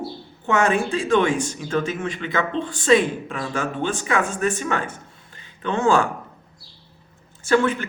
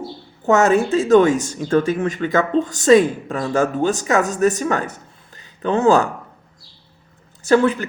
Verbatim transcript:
quarenta e dois. Então, eu tenho que multiplicar por cem para andar duas casas decimais. Então, vamos lá. Se eu multiplicar